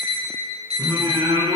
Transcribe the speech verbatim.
(no speech)